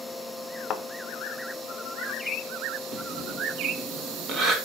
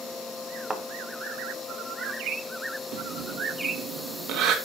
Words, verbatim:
(no speech)